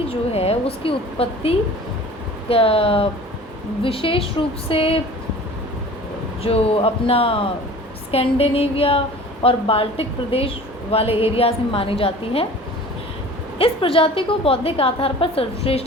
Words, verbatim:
जो है उसकी उत्पत्ति विशेष रूप से जो अपना स्कैंडिनेविया और बाल्टिक प्रदेश वाले एरियाज में मानी जाती है। इस प्रजाति को बौद्धिक आधार पर सर्वश्रेष्ठ